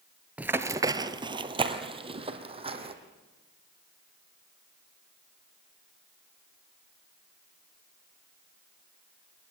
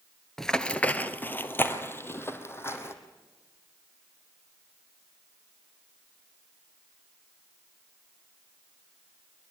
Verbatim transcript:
(no speech)